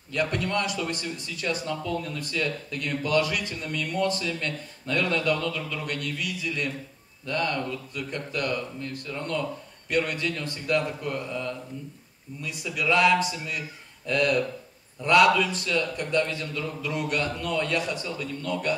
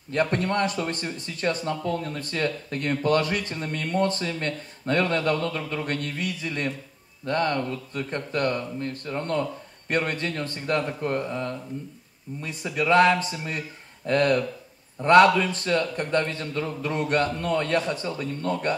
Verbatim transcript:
Я понимаю, что вы сейчас наполнены все такими положительными эмоциями, наверное, давно друг друга не видели, да, вот как-то мы все равно, первый день он всегда такой, мы собираемся, мы радуемся, когда видим друг друга, но я хотел бы немного